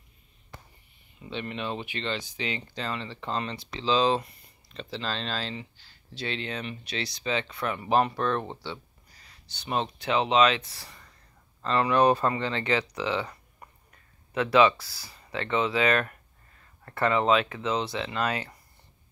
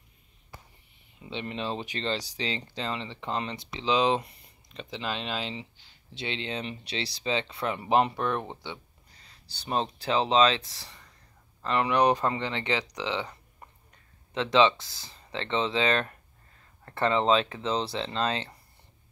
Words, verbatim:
Let me know what you guys think down in the comments below. Got the ninety-nine J D M J-Spec front bumper with the smoke tail lights. I don't know if I'm gonna get the the ducks that go there. I kind of like those at night.